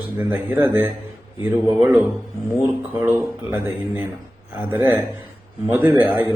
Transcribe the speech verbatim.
ದೋಷದಿಂದ ಇರದೆ ಇರುವವಳು ಮೂರ್ಖಳು ಅಲ್ಲದೆ ಇನ್ನೇನು. ಆದರೆ ಮದುವೆ ಆಗಿರುವ